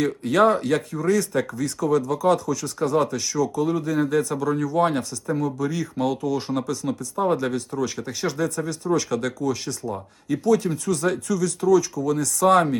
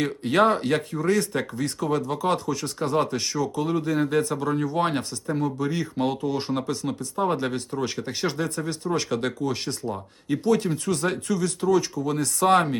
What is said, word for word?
Я, як юрист, як військовий адвокат, хочу сказати, що коли людині дається бронювання в систему оберіг, мало того, що написано підстава для відстрочки, так ще ж дається відстрочка до якогось числа. І потім цю, цю відстрочку вони самі